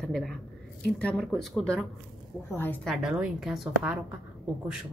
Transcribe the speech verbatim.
dhibca inta markuu isku daro wuxuu haystaa dhalooyinkaas oo faaruqa oo ku shubo